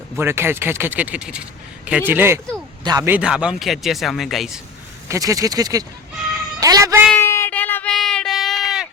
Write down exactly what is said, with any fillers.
બોલે ખેંચ ખેંચ ખેંચ ખેંચ ખેંચ ખેંચ ખેંચી લે ધાબે ધાબામાં ખેંચીએ છે અમે ગાઈસ ખેંચ ખેંચ ખેંચ ખેંચ ખેંચ એલિફન્ટ